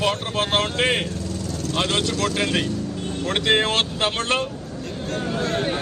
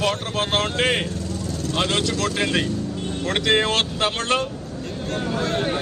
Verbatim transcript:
Water పోతా ఉంటే అది వచ్చి కొట్టింది. కొడితే ఏమవుతుంది తమ్ముళ్ళు?